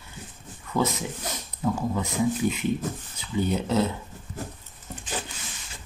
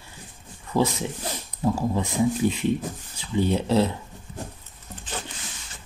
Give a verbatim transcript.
fois c. Donc on va simplifier parce qu'il y a E